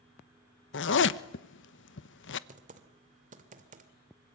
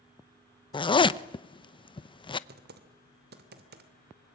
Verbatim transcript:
(no speech)